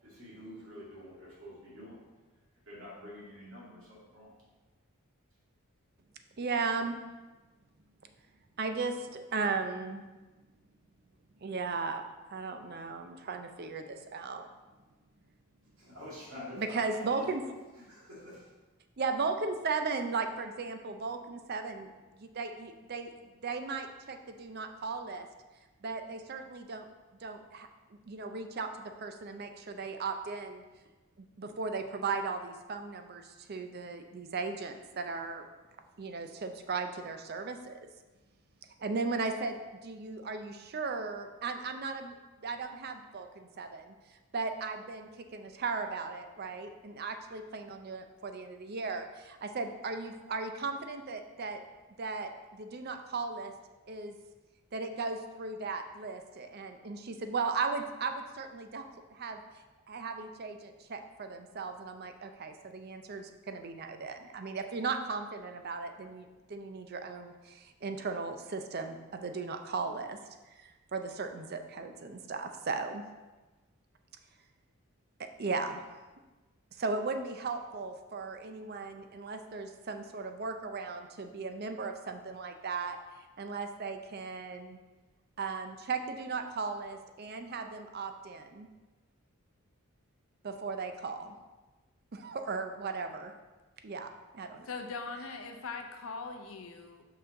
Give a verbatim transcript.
to see who's really doing what they're supposed to be doing. If they're not bringing any numbers, something wrong. Yeah. I just, um, yeah, I don't know. I'm trying to figure this out. I was trying to because Vulcan, yeah, Vulcan seven, like for example, Vulcan seven, you, they, they, they might check the do not call list, but they certainly don't, don't, ha you know, reach out to the person and make sure they opt in before they provide all these phone numbers to the, these agents that are, you know, subscribe to their services. And then when I said, do you, are you sure, I'm, I'm not, a, I don't have Vulcan seven, but I've been kicking the tire about it, right? And actually plan on doing it before the end of the year. I said, are you, are you confident that, that, that the do not call list is, that it goes through that list? And, and she said, well, I would, I would certainly have, have each agent check for themselves. And I'm like, okay, so the answer is going to be no then. I mean, if you're not confident about it, then you, then you need your own internal system of the do not call list for the certain zip codes and stuff. So yeah, so it wouldn't be helpful for anyone unless there's some sort of workaround to be a member of something like that, unless they can um, check the do not call list and have them opt in before they call or whatever. Yeah, I don't know. So Donna, if I call you